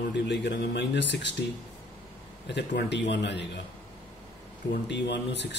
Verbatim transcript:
multiply करांगे minus sixty, इत्थे twenty one आ जाएगा, ट्वेंटी वन नूं